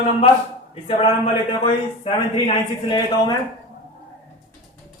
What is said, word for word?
Number, इससे बड़ा number लेते हैं कोई सेवन थ्री नाइन सिक्स ले लेता हूं मैं।